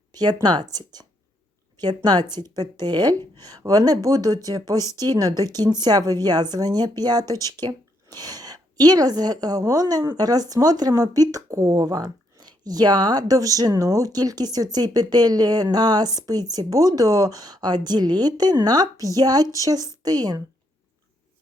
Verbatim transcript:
п'ятнадцять. п'ятнадцять петель, вони будуть постійно до кінця вив'язування п'яточки. І розсмотримо підкова. Я довжину, кількість оцій петель на спиці буду ділити на п'ять частин.